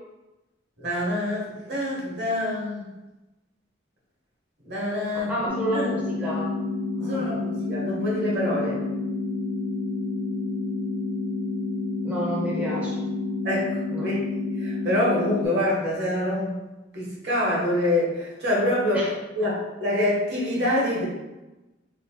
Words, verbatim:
Ah, ma solo la musica? Solo la musica, non puoi dire parole. No, non mi piace. Ecco, No. vedi? Però comunque guarda, sei una rompiscatole, cioè proprio la, la reattività di